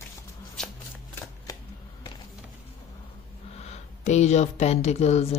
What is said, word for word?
Page of Pentacles